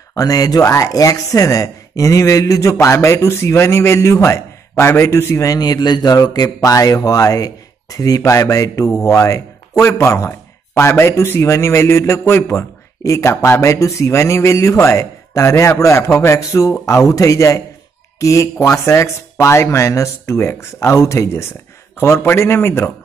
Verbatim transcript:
અને જો આ x છે ને એની વેલ્યુ જો પાઈ બાય ટુ સિવાય ની વેલ્યુ હોય, પાઈ બાય ટુ સિવાય ની એટલે ધારો કે પાઈ હોય, થ્રી પાઈ બાય ટુ હોય, કોઈ પણ હોય, પાઈ બાય ટુ સિવાય ની વેલ્યુ એટલે કોઈ પણ એક પાઈ બાય ટુ સિવાય ની વેલ્યુ હોય ત્યારે આપણો એફ ઓફ એક્સ શું આવું થઈ જાય કે cos x pi minus two x આવું થઈ જશે. ખબર પડી ને મિત્રો?